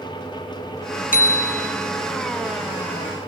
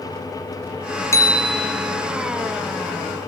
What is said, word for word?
(no speech)